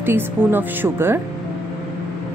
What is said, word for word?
teaspoon of sugar,